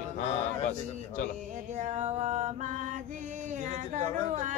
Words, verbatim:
हाँ बस चलो।